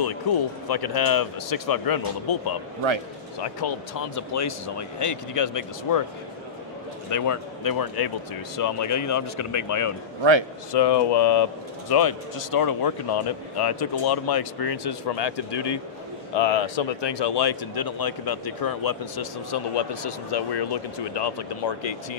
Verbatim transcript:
Really cool if I could have a six five Grenville, the bullpup. Right. So I called tons of places. I'm like, hey, can you guys make this work? They weren't they weren't able to. So I'm like, oh, you know, I'm just going to make my own. Right. So uh, so I just started working on it. Uh, I took a lot of my experiences from active duty, uh, some of the things I liked and didn't like about the current weapon systems, some of the weapon systems that we were looking to adopt, like the Mark eighteen.